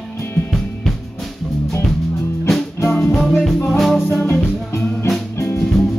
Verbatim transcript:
I'm hoping for summertime.